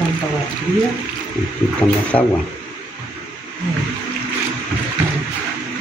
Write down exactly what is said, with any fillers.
Tanta agua fría. Con más agua.